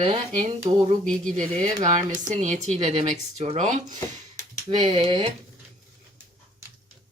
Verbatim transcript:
en doğru bilgileri vermesi niyetiyle demek istiyorum. Ve